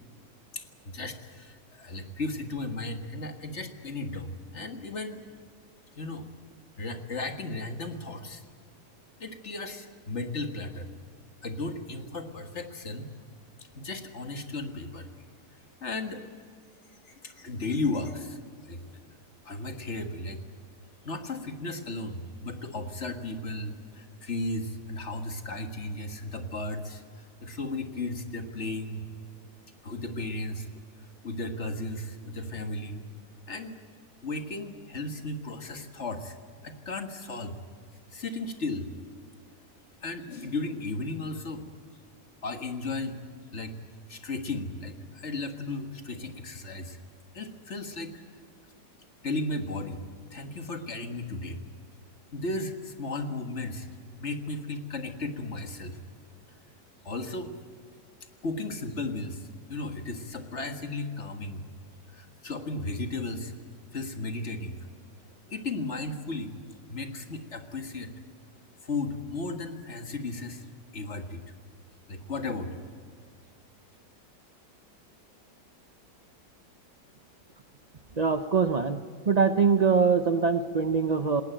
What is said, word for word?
Just uh, like creeps into my mind, and I, I just pin it down. And even, you know, ra- writing random thoughts, it clears mental clutter. I don't aim for perfection, just honesty on paper. And daily walks like are my therapy, like not for fitness alone, but to observe people, trees, and how the sky changes, the birds. Like so many kids, they're playing with the parents, with their cousins, with their family, and waking helps me process thoughts I can't solve. Sitting still, and during evening also, I enjoy like stretching. Like I love to do stretching exercise. It feels like telling my body, "Thank you for carrying me today." These small movements make me feel connected to myself. Also, cooking simple meals, you know, it is surprisingly calming. Chopping vegetables feels meditative. Eating mindfully makes me appreciate food more than fancy dishes ever did. Like, what about you? Yeah, of course, man. But I think uh, sometimes spending of a